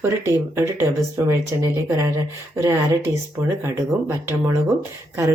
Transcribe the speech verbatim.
ഒരു ടീ ഒരു table spoon വെളിച്ചെണ്ണയിലേക്ക് ഒരു അര ഒരു അര ടീസ്പൂണ് കടുകും വറ്റൽമുളകും കറി